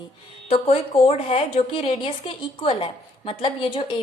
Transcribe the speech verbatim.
तो कोई कोड है जो कि रेडियस के इक्वल है, मतलब ये जो ए